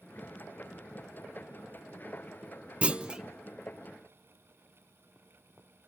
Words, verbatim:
(no speech)